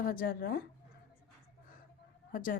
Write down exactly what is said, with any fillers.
हजारा हजार